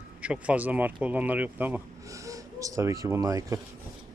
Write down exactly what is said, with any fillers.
Çok fazla marka olanları yoktu ama biz tabii ki bu Nike